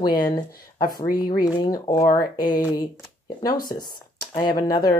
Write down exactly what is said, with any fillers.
win a free reading or a hypnosis. I have another